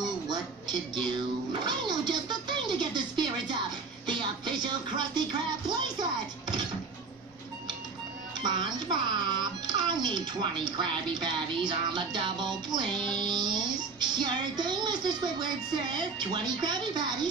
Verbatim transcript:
What to do? I know just the thing to get the spirits up. The official Krusty Krab playset. SpongeBob, I need twenty Krabby Patties on the double, please. Sure thing, Mister Squidward, sir. twenty Krabby Patties.